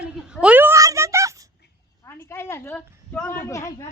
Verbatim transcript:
आणि काय झालं